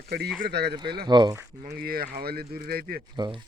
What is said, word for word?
कडी इकडे टाकायचं पहिलं हो मग हे हवाले दूर जायचे